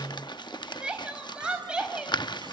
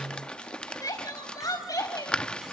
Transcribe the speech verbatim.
(no speech)